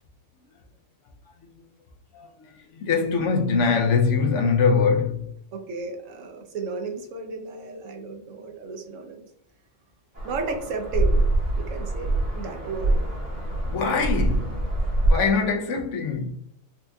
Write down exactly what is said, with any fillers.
Just too much denial. Let's use another word. Okay, uh, synonyms for denial. I don't know what are the synonyms. Not accepting, you can say that word. Why? Why not accepting?